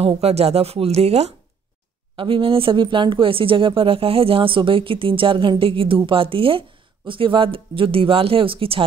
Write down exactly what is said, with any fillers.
होकर ज़्यादा फूल देगा। अभी मैंने सभी प्लांट को ऐसी जगह पर रखा है जहाँ सुबह की तीन चार घंटे की धूप आती है, उसके बाद जो दीवार है उसकी छाया